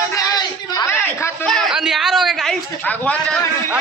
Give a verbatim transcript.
अंधियार हो गए गाइस।